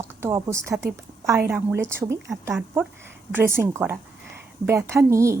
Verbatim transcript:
শক্ত অবস্থাতে পায়ের আঙুলের ছবি আর তারপর ড্রেসিং করা। ব্যথা নিয়ে